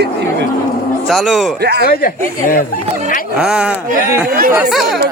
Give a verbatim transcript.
চালু হ্যাঁ।